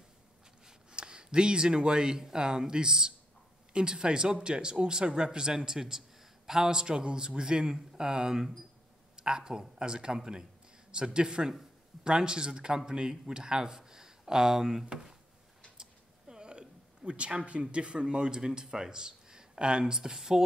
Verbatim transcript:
These, in a way, um, these interface objects also represented power struggles within um, Apple as a company. So different branches of the company would have um, uh, would champion different modes of interface, and the four